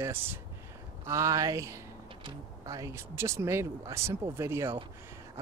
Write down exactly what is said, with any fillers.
this. I I just made a simple video